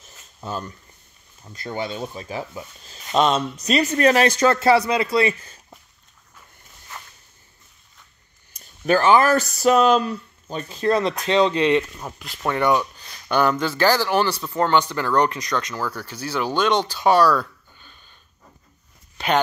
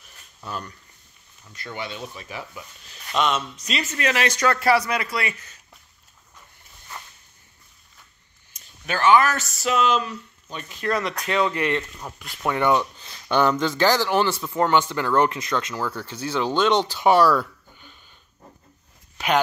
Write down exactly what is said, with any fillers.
Um, I'm sure why they look like that, but um, seems to be a nice truck cosmetically. There are some, like here on the tailgate, I'll just point it out. Um, this guy that owned this before must have been a road construction worker because these are little tar